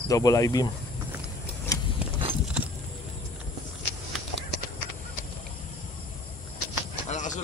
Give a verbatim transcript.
Double I-beam.